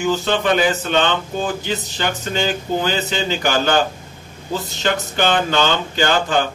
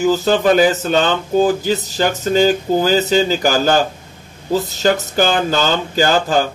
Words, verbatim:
यूसुफ अलैहिस्सलाम को जिस शख्स ने कुएं से निकाला उस शख्स का नाम क्या था?